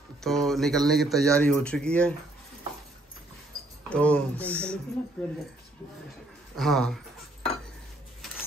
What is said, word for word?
तो निकलने की तैयारी हो चुकी है। तो हाँ